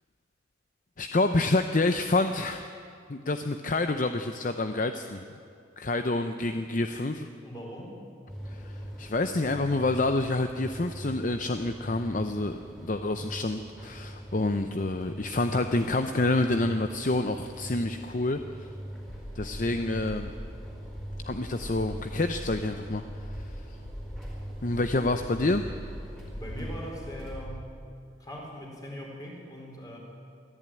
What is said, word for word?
Ich glaube, ich sag dir, ich fand das mit Kaido, glaube ich, jetzt gerade am geilsten. Kaido gegen Gear fünf. Warum? Ich weiß nicht, einfach nur, weil dadurch halt Gear fünfzehn entstanden kam, also daraus entstanden. Und äh, ich fand halt den Kampf generell mit den Animationen auch ziemlich cool. Deswegen äh, hat mich das so gecatcht, sag ich einfach mal. Und welcher war es bei dir? Bei mir war das der Kampf mit Senior Pink und äh